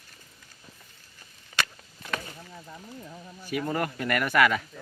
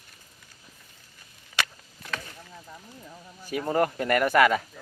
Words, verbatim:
ชิมมึงดูเป็นไงรสชาติอ่ะ